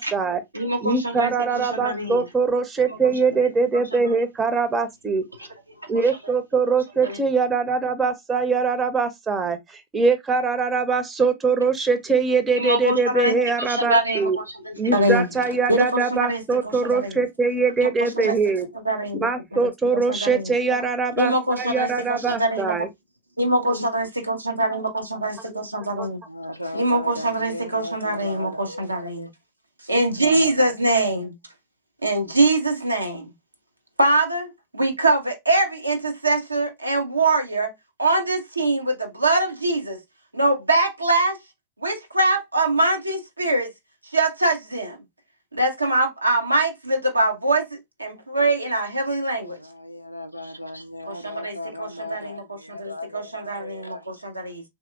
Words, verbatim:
Sai. Ikararabasoto roshete yededebehe karabasi. Yesoto roshete yararabasa yararabasa. Yekararabasoto roshete yededebehe arabasi. Isata yadadabasoto roshete yededebehe. Masoto roshete yararabasa yararabasa. Imo koşandarese koşandarese imo koşandarese koşandarese imo koşandarese koşandarese imo koşandarese. In Jesus' name, in Jesus' name, Father, we cover every intercessor and warrior on this team with the blood of Jesus. No backlash, witchcraft, or monitoring spirits shall touch them. Let's come off our mics, lift up our voices, and pray in our heavenly language.